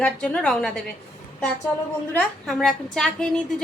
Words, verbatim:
তার জন্য রওনা দেবে। তা চলো বন্ধুরা, আমরা এখন চা খেয়ে নিই দুজন।